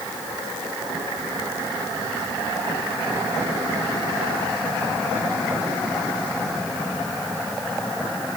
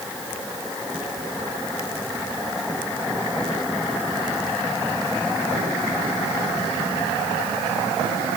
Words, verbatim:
(no speech)